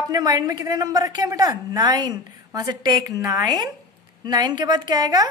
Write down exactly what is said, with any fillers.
आपने माइंड में कितने नंबर रखे हैं बेटा? नाइन। वहां से टेक नाइन, नाइन के बाद क्या आएगा?